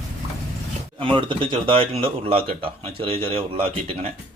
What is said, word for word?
നമ്മളെടുത്തിട്ട് ചെറുതായിട്ടുണ്ട് ഉരുളാക്കി കേട്ടോ, ചെറിയ ചെറിയ ഉരുളാക്കിയിട്ട് ഇങ്ങനെ